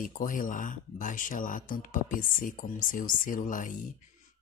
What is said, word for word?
E corre lá, baixa lá, tanto para P C como seu celular aí.